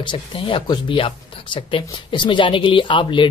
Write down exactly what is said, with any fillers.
रख सकते हैं या कुछ भी आप रख सकते हैं। इसमें जाने के लिए आप